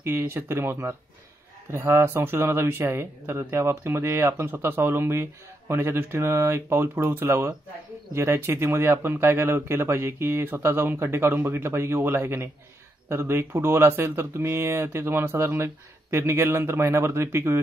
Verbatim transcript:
की शेतकरी मोजणार. तर हा संशोधनाचा विषय आहे. तर त्या बाबतीमध्ये आपण स्वतः स्वावलंबी होण्याच्या दृष्टीनं एक पाऊल पुढे उचलावं. जे रॅच शेतीमध्ये आपण काय काय केलं पाहिजे की स्वतः जाऊन खड्डे काढून बघितलं पाहिजे की ओल आहे की नाही. तर एक फूट ओल असेल तर तुम्ही ते तुम्हाला साधारण पेरणी केल्यानंतर महिनाभर तरी पीक